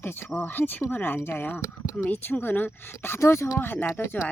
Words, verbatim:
주고 한 친구는 앉아요. 그러면 이 친구는 나도 줘 나도 줘